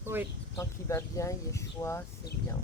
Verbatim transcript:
Oui, tant qu'il va bien, Yeshua, c'est bien.